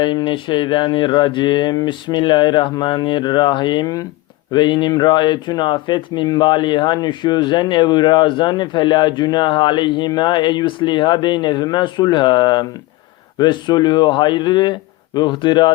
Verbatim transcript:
Mineşşeytanirracim. Bismillahirrahmanirrahim. Ve in imra'etun afet min baliha nüşuzen ev irazan fela cunaha aleyhima e yusliha beynehuma sulha ve sulhu hayrı ve ihtiraz